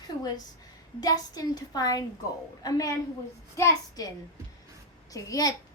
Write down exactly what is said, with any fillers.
who was destined to find gold. A man who was destined to get